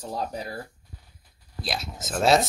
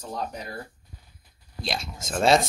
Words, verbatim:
a lot better. Yeah, so that's